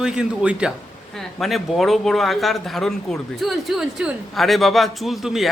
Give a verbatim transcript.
ওই কিন্তু ওইটা মানে বড় বড় আকার ধারণ করবে। চুল চুল চুল আরে বাবা চুল তুমি